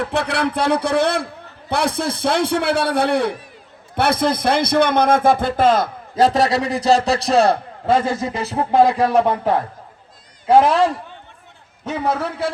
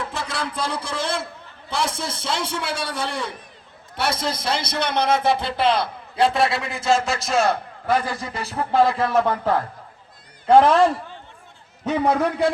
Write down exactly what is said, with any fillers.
उपक्रम चालू करून पाचशे शहाऐंशी मैदान झाली. पाचशे शहाऐंशी वा मानाचा फेटा यात्रा कमिटीचे अध्यक्ष राजेशजी देशमुख मालक यांना बांधतात. कारण ही मर्दून